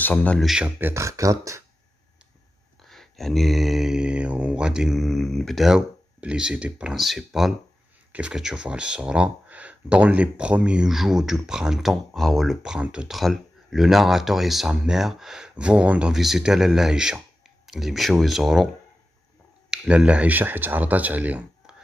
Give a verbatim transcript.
وصلنا لو شابيتر quatre يعني وغادي نبداو بلي زيدي برانسيبال كيف كتشوفوا على الصورة. Dans les premiers jours du printemps, ah ouais, le printemps دخل, le narrateur et sa mère vont rendre visite à لالا عيشة اللي مشاو يزوروا لالا عيشة حيت عرضات عليهم.